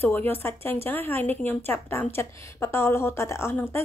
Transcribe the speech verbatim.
sủa vô sạch chanh chẳng hay này nhom chập tam chật bắt to là hồ ta tại ở năng tới